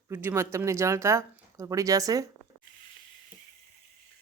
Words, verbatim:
વિડીયોમાં તમને જાણતા ખબર પડી જશે।